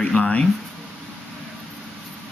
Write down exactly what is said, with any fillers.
straight line.